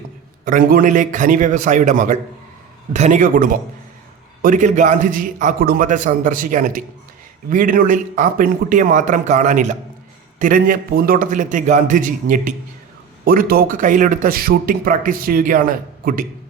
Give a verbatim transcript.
റങ്കൂണിലെ ഖനി വ്യവസായിയുടെ മകൾ. ധനിക കുടുംബം. ഒരിക്കൽ ഗാന്ധിജി ആ കുടുംബത്തെ സന്ദർശിക്കാനെത്തി. വീടിനുള്ളിൽ ആ പെൺകുട്ടിയെ മാത്രം കാണാനില്ല. തിരഞ്ഞ് പൂന്തോട്ടത്തിലെത്തിയ ഗാന്ധിജി ഞെട്ടി. ഒരു തോക്ക് കയ്യിലെടുത്ത് ഷൂട്ടിംഗ് പ്രാക്ടീസ് ചെയ്യുകയാണ് കുട്ടി.